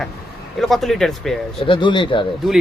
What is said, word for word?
এগুলো কত litre spray আছে? এটা দু লিটারে।